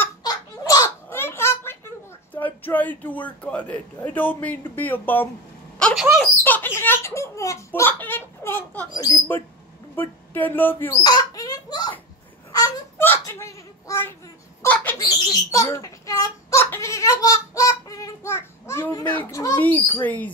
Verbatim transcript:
I'm trying to work on it. I don't mean to be a bum. But, but, but I love you. You're, you're making me crazy.